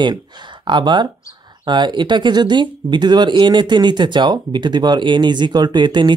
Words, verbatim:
N. আবার এটাকে যদি B to the power N এতে নিতে চাও, B to the power N is equal to এতে